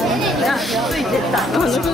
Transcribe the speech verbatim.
ついてた。